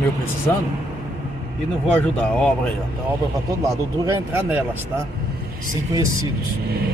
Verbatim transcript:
eu precisando e não vou ajudar. A obra aí, ó. Tem obra para todo lado. O duro é entrar nelas, tá? Sem conhecidos.